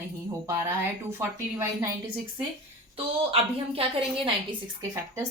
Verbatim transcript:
नहीं हो पा रहा है। To forty divide ninety six से, तो अभी हम क्या करेंगे, नाइन्टी सिक्स के फैक्टर्स